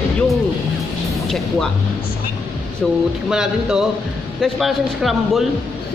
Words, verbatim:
yung chekwa. So, tikman natin to. Guys, para sa scramble.